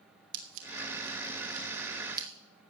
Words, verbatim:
(no speech)